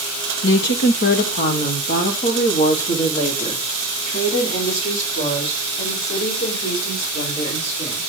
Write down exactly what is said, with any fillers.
Nature conferred upon them bountiful rewards for their labor. Trade and industries flourished, and the cities increased in splendor and strength.